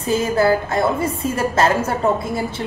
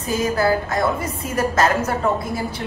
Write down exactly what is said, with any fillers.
say that I always see that parents are talking and children